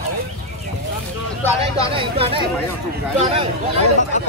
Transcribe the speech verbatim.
Đoàn đây, đoàn đây, đoàn đây. Đoàn đây.